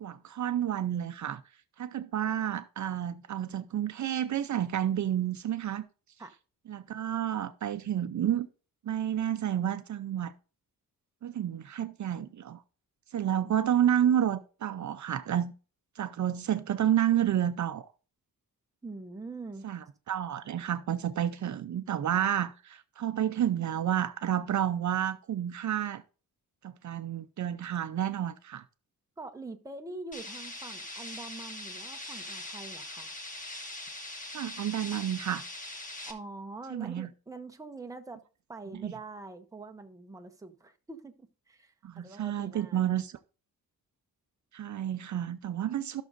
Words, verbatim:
หัวข้อนวันเลยค่ะ ถ้าเกิดว่า อ่า ออกจากกรุงเทพด้วยสายการบิน ใช่ไหมคะ ค่ะ แล้วก็ไปถึง ไม่แน่ใจว่าจังหวัด ไปถึงหาดใหญ่เหรอ? เสร็จแล้วก็ต้องนั่งรถต่อค่ะ แล้วจากรถเสร็จก็ต้องนั่งเรือต่อ อืม สาม ต่อเลยค่ะ กว่าจะไปถึง แต่ว่าพอไปถึงแล้วอะ รับรองว่าคุ้มค่ากับการเดินทางแน่นอนค่ะ เกาะหลีเป๊ะนี่อยู่ทางฝั่งอันดามัน หรือว่าฝั่งอ่าวไทยเหรอคะ? ฝั่งอันดามันค่ะ อ๋อ ใช่ไหมงั้น อะ? งั้นช่วงนี้น่าจะไปใชไม่ได้ ่ เพราะว่ามันมรสุม อ๋อ อาจจะตใ้ชอง่ ไว้ปีหนติ้ดา มรสุม ใช่ค่ะ แต่ว่ามันสวย